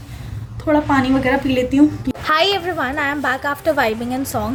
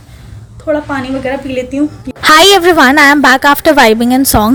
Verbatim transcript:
थोड़ा पानी वगैरह पी लेती हूँ। Hi everyone, I am back after vibing and song.